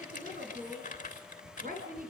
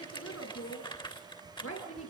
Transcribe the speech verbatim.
Right when you